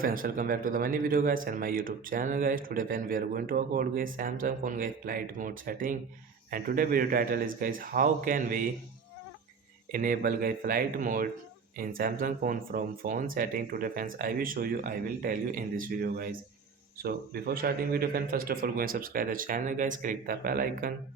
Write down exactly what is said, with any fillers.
Friends, welcome back to the many video guys and my YouTube channel guys. Today when we are going to talk about guys Samsung phone guys flight mode setting, and today video title is guys how can we enable guys flight mode in Samsung phone from phone setting. Today friends I will show you, I will tell you in this video guys. So before starting video friends, first of all go and subscribe the channel guys, click the bell icon